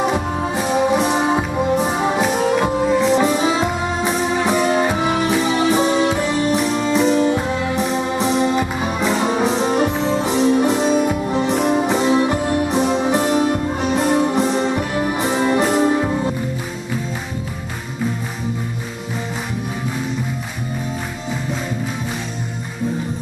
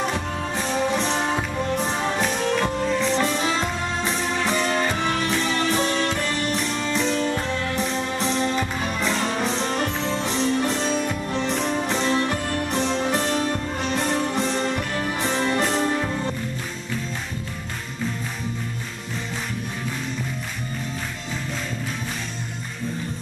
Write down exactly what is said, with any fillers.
(no speech)